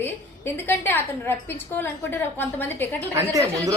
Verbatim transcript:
ఎందుకంటే అతను రప్పించుకోవాలనుకుంటే కొంతమంది టికెట్లు